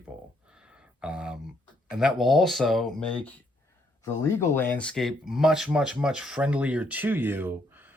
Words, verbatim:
people. Um, and that will also make the legal landscape much, much, much friendlier to you